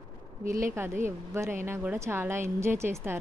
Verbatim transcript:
వీళ్ళే కాదు ఎవరైనా కూడా చాలా ఎంజాయ్ చేస్తారు.